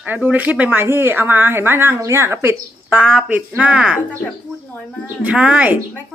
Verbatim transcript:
ดูในคลิปใหม่ๆที่เอามาเห็นไหมนั่งตรงเนี้ยแล้วปิดตาปิดหน้าจะแบบพูดน้อยมากใช่